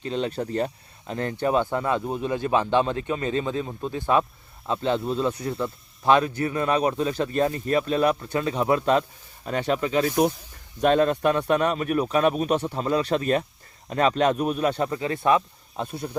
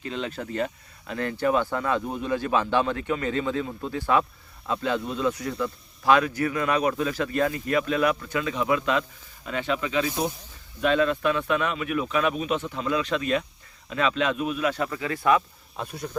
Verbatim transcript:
केलं लक्षात घ्या। आणि यांच्या वासानं आजूबाजूला जे बांधामध्ये किंवा मेरेमध्ये म्हणतो ते साप आपल्या आजूबाजूला असू शकतात। फार जीर्ण नाग वाढतो लक्षात घ्या आणि हे आपल्याला प्रचंड घाबरतात आणि अशा प्रकारे तो जायला रस्ता नसताना म्हणजे लोकांना बघून तो असं थांबला लक्षात घ्या। आणि आपल्या आजूबाजूला अशा प्रकारे साप असू शकतात।